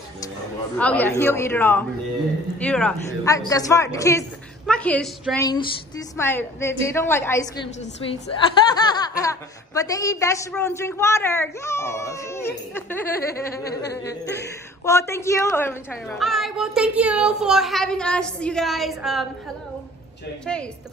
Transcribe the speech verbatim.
Oh yeah, he'll eat it all. Yeah. Eat it all. I, as far the kids, my kids strange. These my they, they don't like ice creams and sweets, but they eat vegetable and drink water. Yay! Oh, that's good. That's good. Yeah. Well, thank you. Oh, let me turn around. All right. Well, thank you for having us, you guys. Um, hello, Chase. Chase.